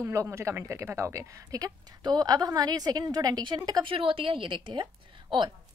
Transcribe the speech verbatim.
तुम लोग मुझे कमेंट करके बताओगे, ठीक है। तो अब हमारी सेकंड जो डेंटिशन कब शुरू होती है ये देखते हैं। और